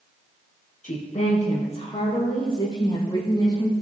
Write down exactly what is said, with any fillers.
She thanked him as heartily as if he had written it himself.